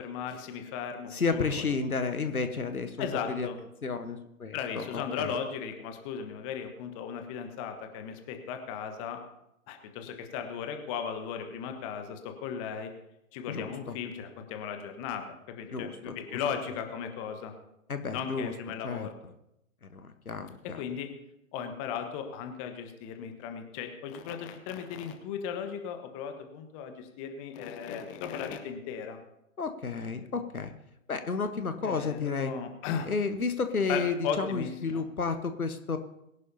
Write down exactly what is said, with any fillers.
fermarsi, mi fermo, Sì, a continuo. prescindere. Invece adesso un po' più di Esatto. attenzione su questo, Bravissimo, usando la okay. logica dico: "Ma scusami, magari appunto ho una fidanzata che mi aspetta a casa, eh, piuttosto che star due ore qua, vado due ore prima a casa, sto con lei, ci guardiamo un Giusto, film, ci raccontiamo la giornata." Capito? Cioè, più giusto, è più giusto, logica giusto. come cosa, Eh beh, non che prima giusto, il lavoro. certo. Eh no, è chiaro, è E chiaro. quindi ho imparato anche a gestirmi trami cioè ho imparato tramite l'intuito e la logica ho provato appunto a gestirmi, ehm, proprio la vita intera. Okay, okay. Beh, è un'ottima cosa direi. Credo E visto che eh, diciamo hai ottimissimo. sviluppato questo